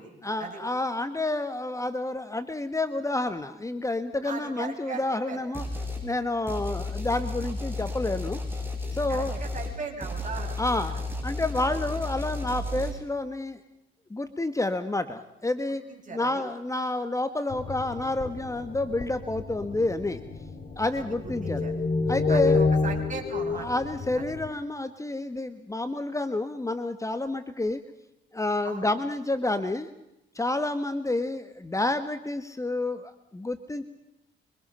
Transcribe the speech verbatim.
అంటే అది అంటే ఇదే ఉదాహరణ. ఇంకా ఇంతకన్నా మంచి ఉదాహరణేమో నేను దాని గురించి చెప్పలేను. సో అంటే వాళ్ళు అలా నా ఫేస్లోని గుర్తించారనమాట. ఏది నా నా లోపల ఒక అనారోగ్యం ఏదో బిల్డప్ అవుతుంది అని అది గుర్తించారు. అయితే అది శరీరం ఏమో వచ్చి ఇది మామూలుగాను మనం చాలా మట్టుకి గమనించగానే చాలామంది డయాబెటీస్ గుర్తి